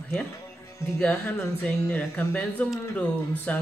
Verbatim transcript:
ya diga hanon zeng nira kamben zum do